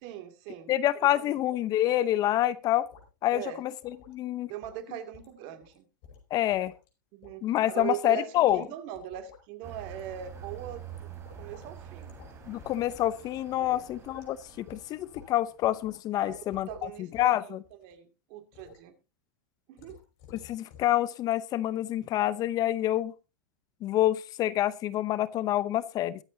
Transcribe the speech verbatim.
Sim, sim. Teve a fase ruim dele lá e tal. Aí é. eu já comecei... Deu uma decaída muito grande. É. Uhum. Mas Agora, é uma série boa. Kingdom, não, The Last Kingdom é boa do começo ao fim. Do começo ao fim, nossa, então eu vou assistir. Preciso ficar os próximos finais de semana em casa. Também, ultra de... Preciso ficar os finais de semana em casa e aí eu vou sossegar assim, vou maratonar algumas séries.